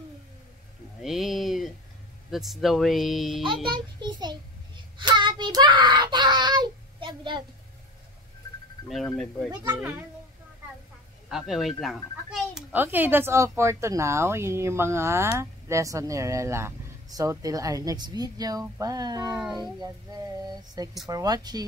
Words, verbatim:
Ay, that's the way. And then he say, "Happy birthday!" Meron may birthday. Okay, wait lang. Okay. Okay, that's all for to now. Yun yung mga lesson ni Rella. So, till our next video. Bye. Bye. God bless. Thank you for watching.